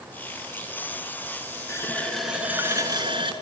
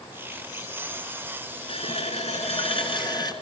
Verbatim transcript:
(no speech)